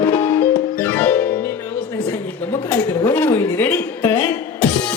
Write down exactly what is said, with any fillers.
मी नावच नाही सांगितलं, मग काय कर. वहिनी वहिनी रेडी.